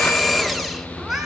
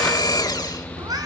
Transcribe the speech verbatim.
(no speech)